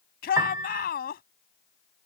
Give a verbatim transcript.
Come on!